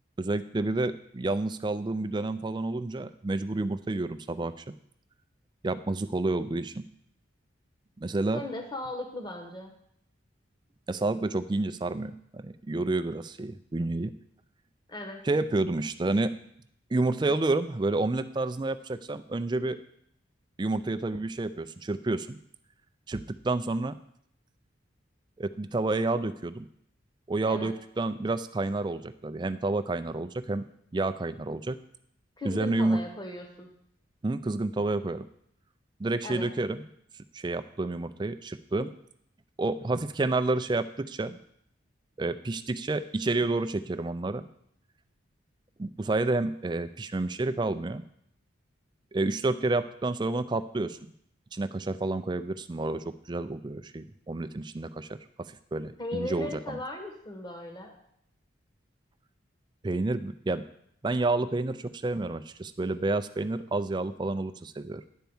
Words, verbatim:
Özellikle bir de yalnız kaldığım bir dönem falan olunca mecbur yumurta yiyorum sabah akşam. Yapması kolay olduğu için. Hem Mesela de sağlıklı bence. e, sağlıkla çok yiyince sarmıyor. Hani yoruyor biraz şeyi, bünyeyi. Şey Evet. yapıyordum işte hani yumurtayı alıyorum. Böyle omlet tarzında yapacaksam önce bir yumurtayı tabii bir şey yapıyorsun, çırpıyorsun. Çırptıktan sonra evet, bir tavaya yağ döküyordum. O yağ Evet. döktükten biraz kaynar olacak tabii. Hem tava kaynar olacak hem yağ kaynar olacak. Kızgın Üzerine yumurta tavaya koyuyorsun. kızgın tavaya koyarım. Direkt şey Evet. dökerim. Sü- Şey yaptığım yumurtayı çırptığım. O hafif kenarları şey yaptıkça e, piştikçe içeriye doğru çekerim onları. Bu sayede hem e, pişmemiş yeri kalmıyor. E, üç dört kere yaptıktan sonra bunu katlıyorsun. İçine kaşar falan koyabilirsin. Bu arada çok güzel oluyor şey. Omletin içinde kaşar. Hafif böyle ince Peynirleri olacak ama. sever misin böyle? Peynir ya ben yağlı peynir çok sevmiyorum açıkçası. Böyle beyaz peynir az yağlı falan olursa seviyorum.